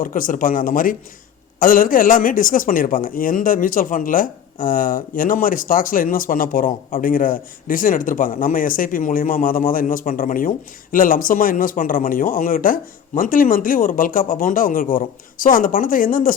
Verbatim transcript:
Workers இருப்பாங்க. அந்த மாதிரி அதில் இருக்க எல்லாமே டிஸ்கஸ் பண்ணியிருப்பாங்க. எந்த மியூச்சுவல் ஃபண்டில் என்ன மாதிரி ஸ்டாக்ஸில் இன்வெஸ்ட் பண்ண போகிறோம் அப்படிங்கிற டிசிஷன் எடுத்திருப்பாங்க. நம்ம எஸ்ஐபி மூலிமா மாதம் மாதம் இன்வெஸ்ட் பண்ணுற மணியும் இல்லை லம்சமாக இன்வெஸ்ட் பண்ணுற மணியும் அவங்ககிட்ட மந்த்லி மந்த்லி ஒரு பல்க் ஆஃப் அமௌண்ட்டாக அவங்களுக்கு வரும். ஸோ அந்த பணத்தை எந்தெந்த